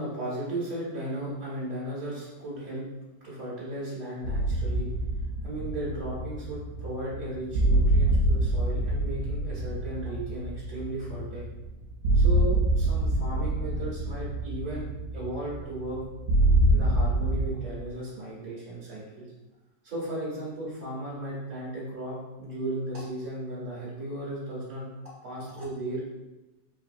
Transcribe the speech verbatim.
A positive side, dino I mean dinosaurs could help to fertilize land naturally. I mean their droppings would provide a rich nutrients to the soil and making a certain region extremely fertile. So some farming methods might even evolve to work in the harmony with dinosaurs migration cycles. So for example, farmer might plant a crop during the season when the herbivores does not pass through there,